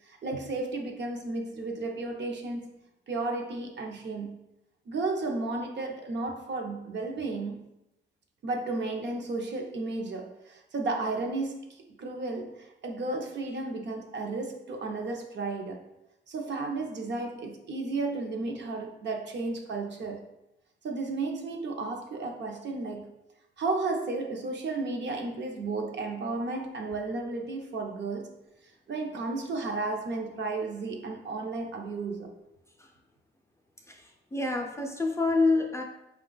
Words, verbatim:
Like safety becomes mixed with reputations, purity, and shame. Girls are monitored not for well being but to maintain social image. So the irony is cruel. A girl's freedom becomes a risk to another's pride. So families decide it's easier to limit her that change culture. So this makes me to ask you a question like how has so- social media increased both empowerment and vulnerability for girls when it comes to harassment, privacy, and online abuse? Yeah, first of all,